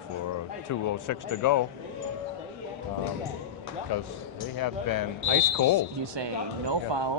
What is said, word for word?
for two oh six to go. Um, because they have been ice cold. You say no yeah. foul.